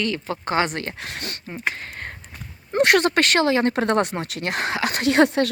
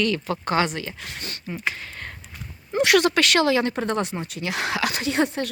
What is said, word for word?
і показує. Ну, що запищало, я не придала значення. А тоді оце ж